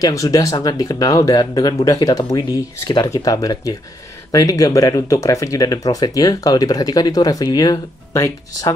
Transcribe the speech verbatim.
yang sudah sangat dikenal dan dengan mudah kita temui di sekitar kita mereknya. Nah, ini gambaran untuk revenue dan profitnya. Kalau diperhatikan itu revenue-nya naik sangat